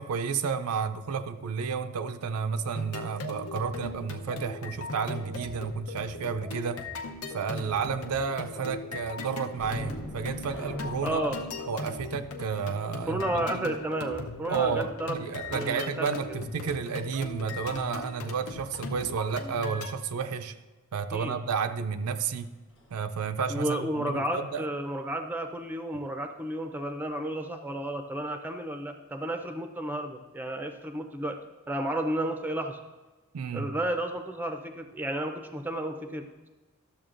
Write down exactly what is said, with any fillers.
كويسة مع دخولك الكلية، وانت قلت انا مثلا آه، قررت ان ابقى منفتح وشفت عالم جديد انا ما كنتش عايش فيه قبل كده. فالعالم ده خدك آه، درك معاه، فجت فجأة الكورونا اه وقفتك. اه كورونا قفلت تماما، كورونا جت آه، ضربت رجعتك بقى انك التركيز. تفتكر القديم. طب انا انا دلوقتي شخص كويس ولا لا، ولا شخص وحش؟ آه، طب انا ابدا اعدل من نفسي. آه، فما ينفعش مثلا و- تيجي ومراجعات تبدا. مراجعات بقى كل يوم، مراجعات كل يوم. طب اللي انا بعمله ده صح ولا غلط؟ طب انا هكمل ولا لا؟ طب انا افرض مت النهارده، يعني افرض مت دلوقتي، انا معرض ان انا اموت في اي لحظه. امم. بدات اصلا تظهر فكره، يعني انا ما كنتش مهتم قوي بفكره